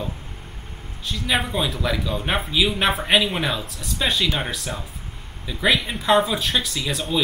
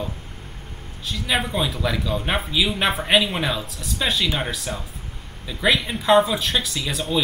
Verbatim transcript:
She's never going to let it go. Not for you, not for anyone else, especially not herself. The great and powerful Trixie has always